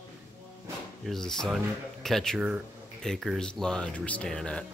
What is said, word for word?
Here's the Sun Catcher Acres Lodge we're staying at.